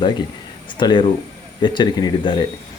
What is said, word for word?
ಸ್ಥಳೀಯರು ಎಚ್ಚರಿಕೆ ನೀಡಿದ್ದಾರೆ.